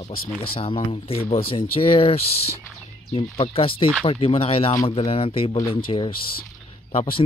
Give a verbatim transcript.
Tapos may kasamang tables and chairs. Yung pagka state park, di mo na kailangan magdala ng table and chairs. Tapos